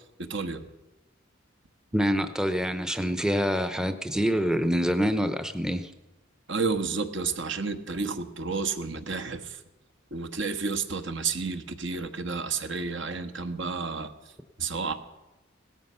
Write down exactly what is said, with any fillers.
ايطاليا. معنى ايطاليا يعني عشان فيها حاجات كتير من زمان ولا عشان ايه؟ ايوه بالظبط يا اسطى، عشان التاريخ والتراث والمتاحف، وتلاقي فيه يا اسطى تماثيل كتيره كده اثريه ايا كان بقى، سواء